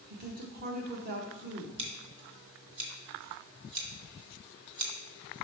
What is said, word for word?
They departed without food.